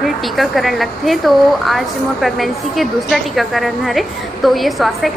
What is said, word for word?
टीकाकरण लगते तो आज मोर प्रेगनेंसी के दूसरा टीकाकरण हरे। तो ये स्वास्थ्य